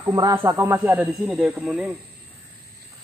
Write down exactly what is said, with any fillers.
Aku merasa kau masih ada di sini, Dewi Kemuning.